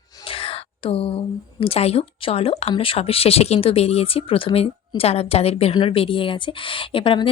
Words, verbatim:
তো যাই হোক, চলো আমরা সবের শেষে কিন্তু বেরিয়েছি, প্রথমে যারা যাদের বেরোনোর বেরিয়ে গেছে। এবার আমাদের